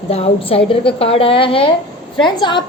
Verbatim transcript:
The outsider का card आया है। फ्रेंड्स आप